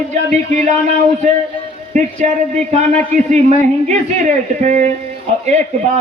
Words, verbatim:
भी खिलाना उसे, पिक्चर दिखाना किसी महंगी सी रेट पे, और एक बार